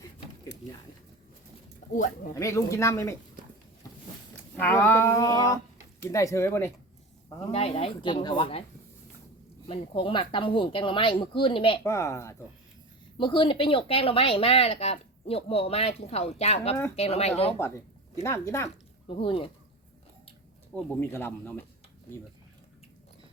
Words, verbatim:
เก็บใหญ่อ้วนไอ้เมฆลุงกินน้ำไหมเมฆอ๋อกินได้เฉยป่ะนี่กินได้ได้เก่งเอาวะมันคงหมักตำหุ่นแกงหน่อไม้เมื่อคืนนี่แม่ว้าตัวเมื่อคืนนี่ไปหยกแกงหน่อไม้มาแล้วก็หยกหม้อมากินข้าวเจ้ากับแกงหน่อไม้เลยกินน้ำกินน้ำเมื่อคืนเนี่ยโอ้บ่มีกระลำเนาะแม่มีแบบ